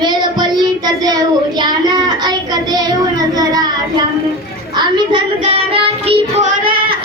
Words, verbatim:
वेद पल्लीत देऊ ध्यान ऐक देऊ नजरा ध्यान आम्ही धनगराची पोर